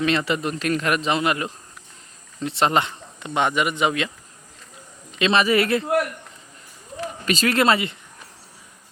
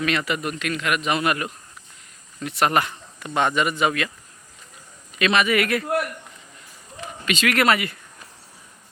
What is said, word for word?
मी आता दोन तीन घरात जाऊन आलो आणि चला तर बाजारात जाऊया. हे माझं हे घे पिशवी घे माझी.